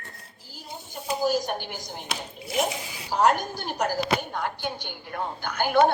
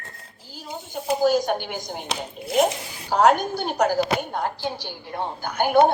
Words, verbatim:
ఈ రోజు చెప్పబోయే సన్నివేశం ఏంటంటే కాళిందుని పడగపై నాట్యం చేయడం. దానిలో